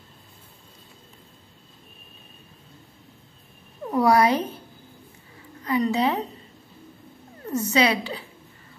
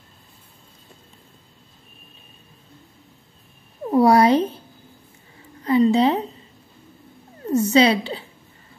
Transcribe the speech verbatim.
Y and then Z.